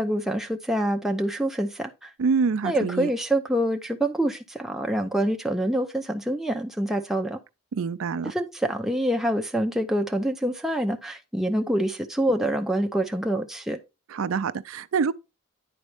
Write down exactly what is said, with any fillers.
共享书架、伴读书分享。嗯，好那也主意，可以设个值班故事角，让管理者轮流分享经验，增加交流。明白了。积分奖励，还有像这个团队竞赛呢，也能鼓励协作的，让管理过程更有趣。好的，好的。那如